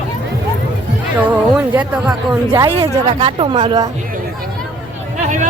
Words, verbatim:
તો હું જતો કાકો જઈએ જરા કાંટો મારવા.